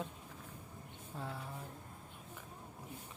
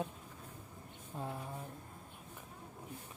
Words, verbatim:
uh,